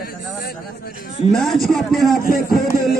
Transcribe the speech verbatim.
Match को अपने हाथ में खो दे।